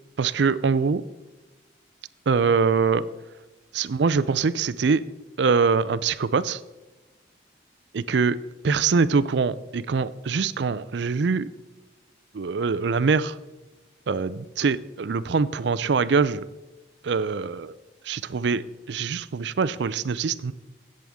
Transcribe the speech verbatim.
Parce que, en gros, euh, c- moi, je pensais que c'était euh, un psychopathe et que personne n'était au courant. Et quand, juste quand j'ai vu euh, la mère, euh, tu sais, le prendre pour un tueur à gages, euh, j'ai trouvé, j'ai juste trouvé, je sais pas, j'ai trouvé le synopsis